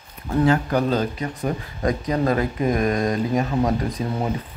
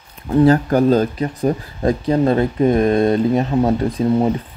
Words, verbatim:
ñàkkal kersa kenn rek li nga xamante si moo di